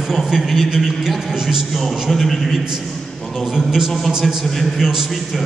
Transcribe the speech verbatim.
En février deux mille quatre jusqu'en juin deux mille huit, pendant deux cent trente-sept semaines, puis ensuite